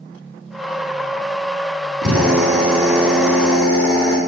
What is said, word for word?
(no speech)